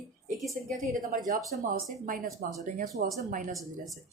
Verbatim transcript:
એકી સંખ્યાથી એટલે તમારી જવાબ શેમાં આવશે? માઇનસમાં આવશે. તો અહીંયા શું આવશે? માઇનસ જ રહેશે.